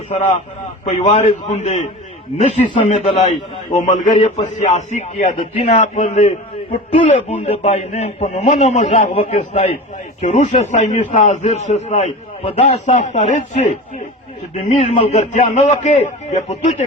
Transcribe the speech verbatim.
سره په وارث باندې نشي سمېدلای او ملګری په سیاسي قیادتي نه باندې په ټوله باندې باینه په نومونه مزاق وکړای چې روشه سایمیسته حاضر شستای په دا ساختارید چې د میز ملګرتیا نه وکړي بیا په